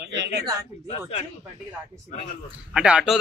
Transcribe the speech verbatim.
అంటే ఆటో